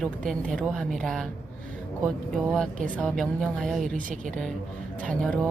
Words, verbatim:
기록된 대로 함이라. 곧 여호와께서 명령하여 이르시기를 자녀로